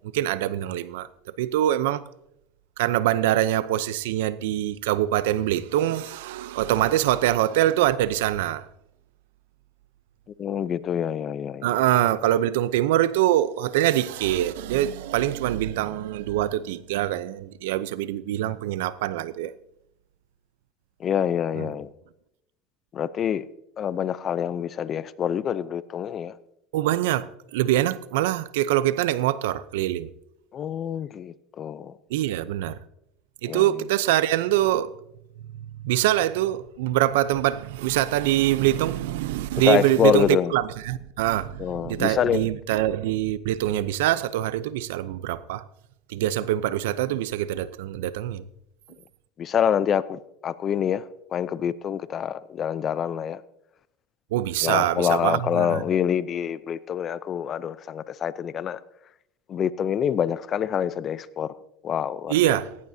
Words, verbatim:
mungkin ada bintang lima, tapi itu emang karena bandaranya posisinya di Kabupaten Belitung, otomatis hotel-hotel tuh ada di sana. Hmm, gitu ya ya ya. ya. Uh, kalau Belitung Timur itu hotelnya dikit, dia paling cuma bintang dua atau tiga kayaknya, ya bisa dibilang penginapan lah gitu ya. Iya iya iya. Berarti uh, banyak hal yang bisa dieksplor juga di Belitung ini ya. Oh banyak, lebih enak malah kayak kalau kita naik motor keliling. Oh gitu. Iya benar. Itu ya. Kita seharian tuh bisa lah itu beberapa tempat wisata di Belitung. Di Belitung Timur lah misalnya. Ah, oh, di, ta- di, ta- di Belitungnya bisa, satu hari itu bisa lah beberapa. tiga sampai empat wisata tuh bisa kita dateng, datengin. Bisa lah nanti aku aku ini ya, main ke Belitung kita jalan-jalan lah ya. Oh bisa, ya, bisa banget. Kalau Willy di Belitung ya aku aduh sangat excited nih karena Belitung ini banyak sekali hal yang bisa dieksplor. Wow. Iya.